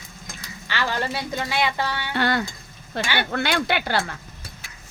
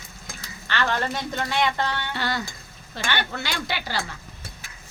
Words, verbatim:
ఆవాలు మెంతులు ఉన్నాయి అత్తమా ఉన్నాయి ఉంటాయమ్మా